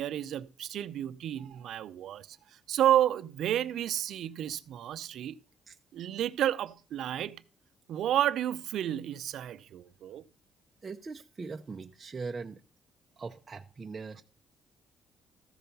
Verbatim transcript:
there is a still beauty in my words. So when we see Christmas tree, little of light, what do you feel inside you, bro? There's this feel of mixture and of happiness